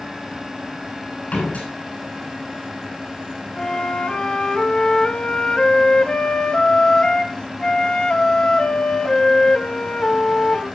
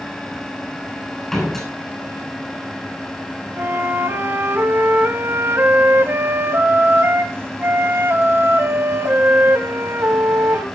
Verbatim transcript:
(no speech)